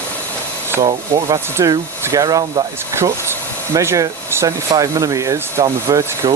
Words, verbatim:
So what we've had to do to get around that is cut, measure seventy-five millimeters down the vertical